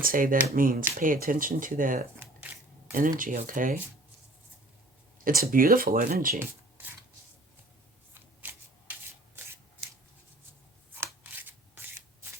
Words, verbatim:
say that means. Pay attention to that energy, okay? It's a beautiful energy.